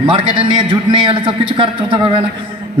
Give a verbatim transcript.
মার্কেটে নিয়ে জুট নেই হলে তো কিছু করতে পারবে না।